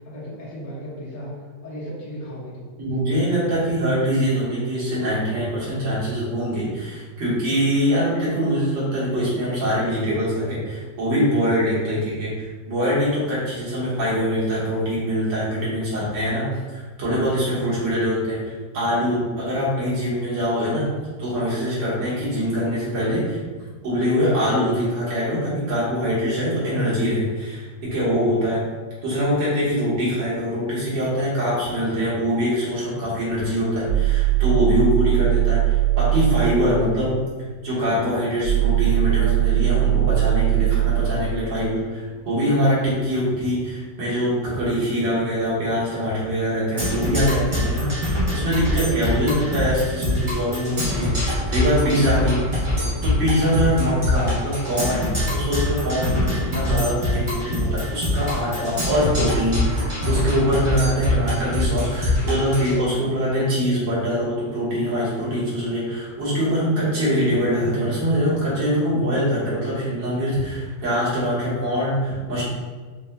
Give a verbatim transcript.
अगर तुम ऐसे बर्गर पिज्जा और ये सब चीजें खाओगे तो। मुझे नहीं लगता कि हर डिजीज होगी कि इससे नाइन्टी नाइन परसेंट चांसेस होंगे, क्योंकि यार देखो मुझे तो लगता है, देखो इसमें हम सारे वेजिटेबल्स रखें, वो भी बॉयल्ड एक तरीके के, बॉयल्ड नहीं तो कच्चे, जैसे हमें फाइबर मिलता है, प्रोटीन मिलता है, विटामिन आते हैं ना, थोड़े बहुत इसमें फ्रूट्स भी डले होते हैं। आलू, अगर आप कहीं जिम में जाओगे ना, तो हमेशा सजेस्ट करते हैं कि जिम करने से पहले उबले हुए आलू दो तीन खा के आया करो, ताकि कार्बोहाइड्रेट है तो एनर्जी रहे। ठीक है, वो होता है। दूसरा वो कहते हैं कि रोटी खाया करो, रोटी से क्या होता है, कार्ब्स मिलते हैं, वो भी एक सोर्स ऑफ काफी एनर्जी होता है, तो वो भी वो पूरी कर देता है। बाकी फाइबर मतलब जो कार्बोहाइड्रेट्स, प्रोटीन, विटामिन मिली है उनको पचाने के लिए, खाना पचाने के लिए फाइबर, वो भी हमारा टिक्की उक्की में जो ककड़ी खीरा वगैरह प्याज टमाटर वगैरह रहते हैं वो भी आ जाते हैं ना। इसमें दिक्कत क्या, मुझे नहीं लगता है ऐसी किस्म की प्रॉब्लम होती है। रही बात पिज्ज़ा की, तो पिज्ज़ा में मक्का मतलब कॉर्न, तो सोचो कॉर्न कितना ज़्यादा हाई प्रोटीन होता है, उसका आटा और प्रोटीन, उसके ऊपर लगाते हैं टमाटर की सॉस, तो उसके ऊपर लगाते हैं चीज़ बटर, वो जो प्रोटीन वाइज प्रोटीन उसमें, उसके ऊपर हम कच्चे वेजिटेबल डालते हैं, मतलब समझ रहे हो, कच्चे वेजिटेबल को बॉयल करते हैं, मतलब शिमला मिर्च, प्याज, टमाटर, कॉर्न,